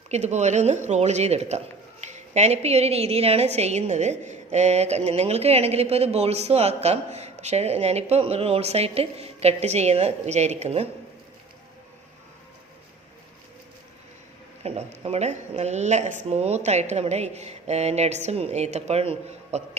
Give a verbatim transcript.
ഇതുപോലെ ഒന്ന് റോൾ ചെയ്തെടുക്കാം. ഞാനിപ്പോൾ ഈ ഒരു രീതിയിലാണ് ചെയ്യുന്നത്. നിങ്ങൾക്ക് വേണമെങ്കിൽ ഇപ്പോൾ ഇത് ബോൾസും ആക്കാം, പക്ഷേ ഞാനിപ്പോൾ ഒരു റോൾസായിട്ട് കട്ട് ചെയ്യുന്ന വിചാരിക്കുന്നു. കണ്ടോ, നമ്മുടെ നല്ല സ്മൂത്തായിട്ട് നമ്മുടെ നട്ട്സും ഈത്തപ്പഴം ഒക്കെ